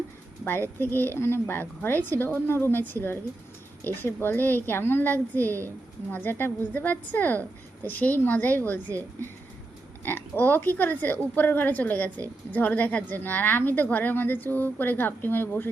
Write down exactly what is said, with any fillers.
বাইরের থেকে মানে ঘরে ছিল, অন্য রুমে ছিল আর কি, এসে বলে কেমন লাগছে, মজাটা বুঝতে পারছো? তো সেই মজাই বলছে। ও কি করেছে, উপরের ঘরে চলে গেছে ঝড় দেখার জন্য, আর আমি তো ঘরের মধ্যে চুপ করে ঘাপটি মেরে বসে